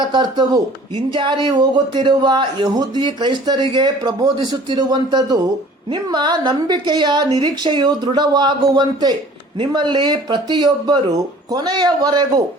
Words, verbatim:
ಕರ್ತವು. ಹಿಂಜಾರಿ ಹೋಗುತ್ತಿರುವ ಯಹೂದಿ ಕ್ರೈಸ್ತರಿಗೆ ಪ್ರಬೋಧಿಸುತ್ತಿರುವಂಥದ್ದು, ನಿಮ್ಮ ನಂಬಿಕೆಯ ನಿರೀಕ್ಷೆಯು ದೃಢವಾಗುವಂತೆ ನಿಮ್ಮಲ್ಲಿ ಪ್ರತಿಯೊಬ್ಬರು ಕೊನೆಯವರೆಗೂ